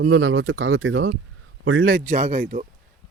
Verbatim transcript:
ಒಂದು ನಲ್ವತ್ತಕ್ಕೆ ಆಗುತ್ತಿದ್ದು. ಒಳ್ಳೆ ಜಾಗ ಇದು.